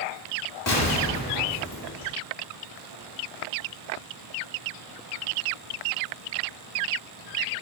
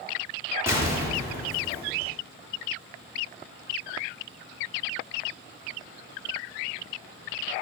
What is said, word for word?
(no speech)